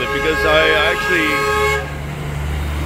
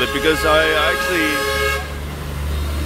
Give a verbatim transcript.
Because I actually